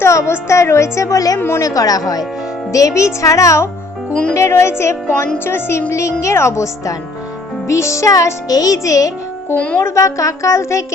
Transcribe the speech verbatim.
সুপ্ত অবস্থায় রয়েছে বলে মনে করা হয়। দেবী ছাড়াও কুণ্ডে রয়েছে পঞ্চ শিবলিঙ্গের অবস্থান। বিশ্বাস এই যে কোমর বা কাঁকাল থেকে